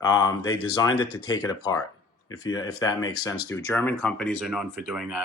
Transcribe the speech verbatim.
Um, they designed it to take it apart, if you, if that makes sense to you. German companies are known for doing that.